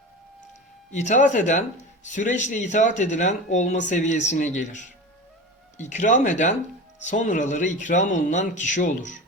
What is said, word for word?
İtaat eden, süreçle itaat edilen olma seviyesine gelir. İkram eden, sonraları ikram olunan kişi olur.